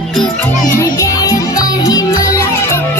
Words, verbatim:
भेटे काही मला